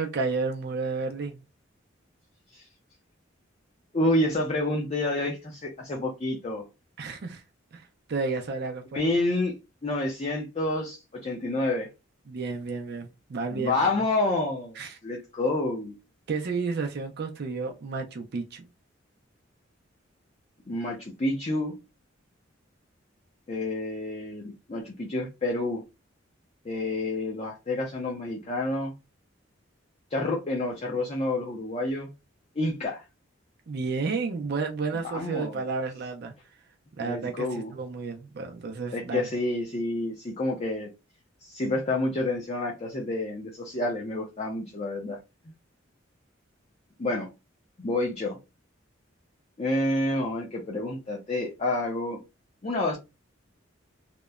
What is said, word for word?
Cayó el muro de Berlín. Uy, esa pregunta ya la había visto hace, hace poquito. Tú deberías saber la respuesta. mil novecientos ochenta y nueve. Bien, bien, bien. Va bien. ¡Vamos! ¡Let's go! ¿Qué civilización construyó Machu Picchu? Machu Picchu. Eh, Machu Picchu es Perú. Eh, los aztecas son los mexicanos. Charru eh, no, charrúas son los uruguayos. Inca. Bien, buena, buena asocio de palabras, la verdad. La verdad Let's que go. Sí estuvo muy bien. Bueno, entonces, es dale. Que sí, sí, sí, como que sí prestaba mucha atención a las clases de, de sociales, me gustaba mucho, la verdad. Bueno, voy yo. Eh, vamos a ver qué pregunta te hago. Una